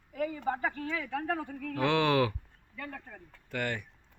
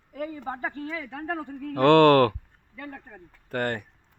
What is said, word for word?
এই বাড়টা কি এই ডান্ডা নতুন কি ও দেড় লাখ টাকা দি তাই